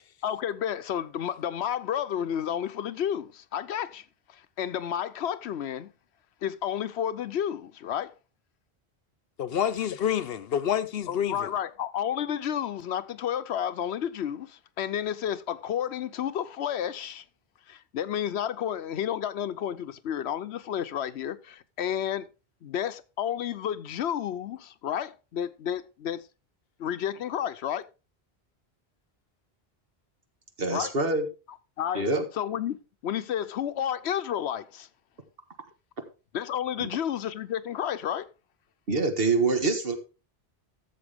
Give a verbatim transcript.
Okay, bet. So the, the my brethren is only for the Jews. I got you. And the my countrymen is only for the Jews, right? The ones he's grieving. The ones he's oh, grieving. Right, right. Only the Jews, not the twelve tribes, only the Jews. And then it says, according to the flesh. That means not according, he don't got nothing according to the spirit, only the flesh right here. And that's only the Jews, right? That that that's rejecting Christ, right? That's right. right. All right. Yep. So when when he says, who are Israelites? That's only the Jews that's rejecting Christ, right? Yeah, they were Israel.